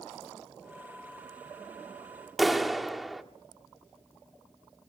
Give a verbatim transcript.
(no speech)